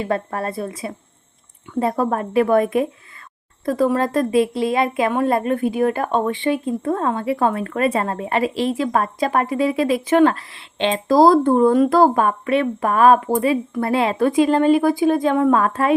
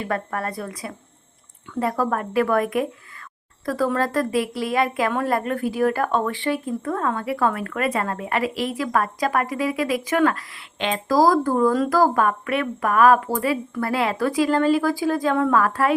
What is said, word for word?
আশীর্বাদ পালা চলছে। দেখো বার্থডে বয়কে। তো তোমরা তো দেখলেই, আর কেমন লাগলো ভিডিওটা অবশ্যই কিন্তু আমাকে কমেন্ট করে জানাবে। আর এই যে বাচ্চা পার্টিদেরকে দেখছো না, এত দুরন্ত, বাপরে বাপ, ওদের মানে এত চিল্লামিল্লি করছিল যে আমার মাথায়